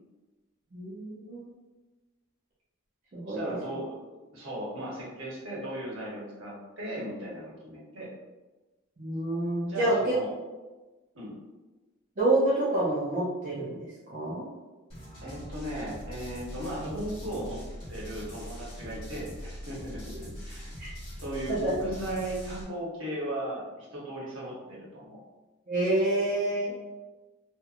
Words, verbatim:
うん、すごいそしたらそう、ですね。そう、まあ設計して、どういう材料使って、みたいなの決めて、うん、じゃあじゃあ、けその、うん。道具とかも持ってるんですか？えーっとね、えーっと、まあ道具を持ってる友達がいて、そういう木材加工系は一通り揃ってると思う。ええ。